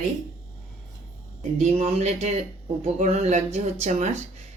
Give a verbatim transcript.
ডিম অমলেটের উপকরণ লাগছে হচ্ছে আমার